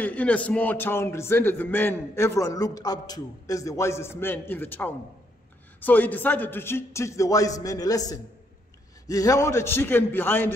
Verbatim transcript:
in a small town resented the man everyone looked up to as the wisest man in the town. So he decided to teach the wise man a lesson. He held a chicken behind